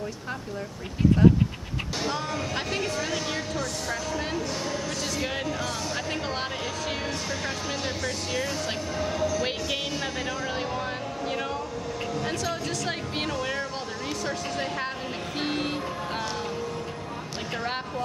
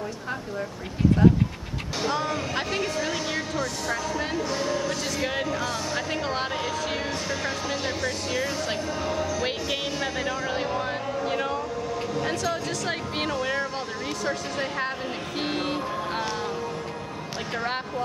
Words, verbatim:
Always popular, free pizza. Um, I think it's really geared towards freshmen, which is good. Um, I think a lot of issues for freshmen their first year is like weight gain that they don't really want, you know? And so just like being aware of all the resources they have in McKee, um, like the rack wall.